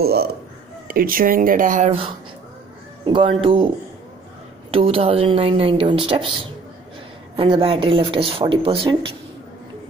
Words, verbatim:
Uh, it's showing that I have gone to two thousand nine hundred ninety-one steps and the battery left is forty percent.